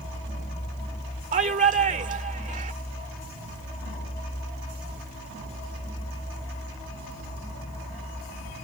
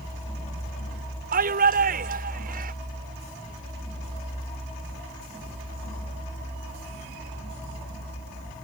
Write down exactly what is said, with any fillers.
Are you ready?